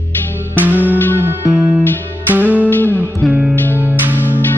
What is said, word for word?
(no speech)